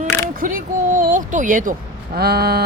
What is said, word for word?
음, 그리고 또 얘도 아